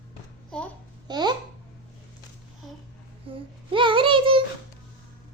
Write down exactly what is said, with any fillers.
ഏ ഏ ഇത് ആരാ ഇത്?